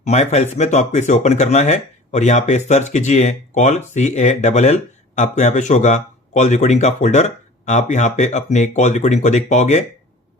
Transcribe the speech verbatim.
My files में, तो आपको इसे ओपन करना है और यहाँ पे सर्च कीजिए call, C A double L, आपको यहाँ पे शो होगा कॉल रिकॉर्डिंग का फोल्डर। आप यहाँ पे अपने कॉल रिकॉर्डिंग को देख पाओगे।